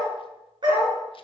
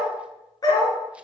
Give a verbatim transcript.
(no speech)